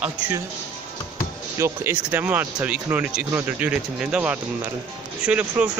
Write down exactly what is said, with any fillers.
Akü yok, eskiden vardı tabii, iki bin on üç iki bin on dört üretimlerinde vardı bunların. Şöyle profil